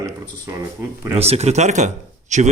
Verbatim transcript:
процесуальний порядок. Ви секретарка? Чи ви